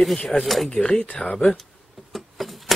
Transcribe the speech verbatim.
Wenn ich also ein Gerät habe,